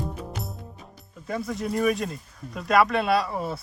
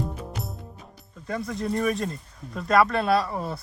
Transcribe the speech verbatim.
तर त्यांचं जे नियोजन आहे तर ते आपल्याला